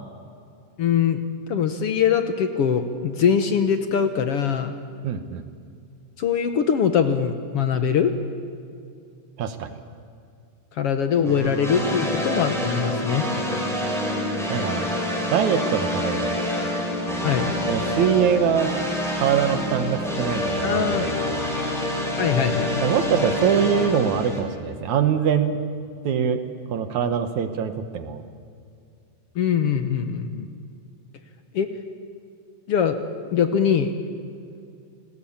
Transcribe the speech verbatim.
うん、多分水泳だと結構全身で使うから、うんうん、そういうことも多分学べる。確かに。体で覚えられるっていうこともあると思いますね。ダイエットのために、はい、水泳が体の負担が少ないから、はいはいはい、もしかしたらそういうのもあるかもしれないですね。安全っていうこの体の成長にとっても。うんうんうん。え、じゃあ逆に